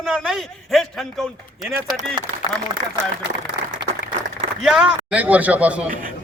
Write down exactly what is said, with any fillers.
नाही हे ठणकावून येण्यासाठी हा मोर्चाचं आयोजन केलं. या अनेक वर्षापासून